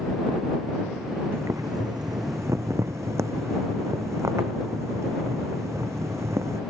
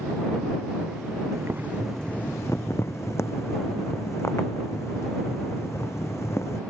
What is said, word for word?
(no speech)